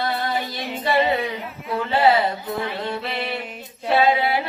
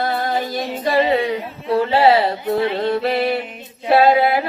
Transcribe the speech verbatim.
எங்கள் குல குருவே சரணம்.